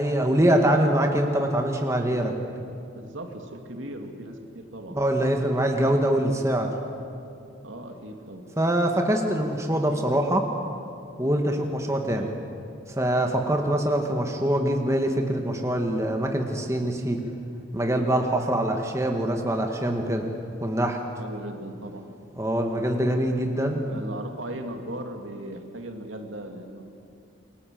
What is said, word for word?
او ليه اتعامل معاك انت ما اتعاملش مع غيرك؟ بالظبط، السوق كبير وفي ناس كتير طبعا. هو اللي هيفرق معايا الجوده والسعر. اه اكيد طبعا. ففكست المشروع ده بصراحه وقلت اشوف مشروع تاني. ففكرت مثلا في مشروع، جه في بالي فكره مشروع مكنه السي ان سي، مجال بقى الحفر على الاخشاب والرسم على الاخشاب وكده والنحت. حلو جدا طبعا. اه المجال ده جميل جدا. اللي اعرفه اي نجار بيحتاج المجال ده، لانه